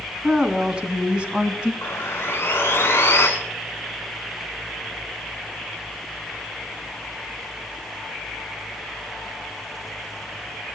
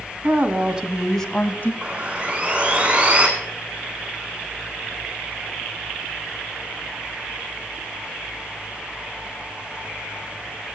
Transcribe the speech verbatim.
Parallel to these are deep